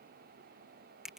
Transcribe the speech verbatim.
(no speech)